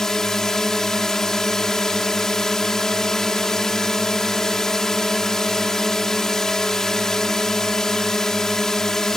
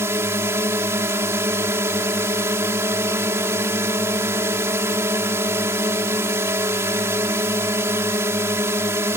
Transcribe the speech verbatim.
(no speech)